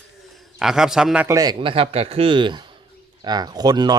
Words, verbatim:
อ่ะครับสำนักแรกนะครับก็คืออ่าคนนอน